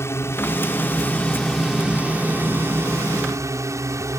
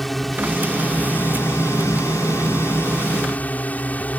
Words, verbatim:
(no speech)